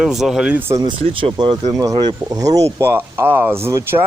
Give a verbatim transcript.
Взагалі це не слідчо-оперативна група, а звичайно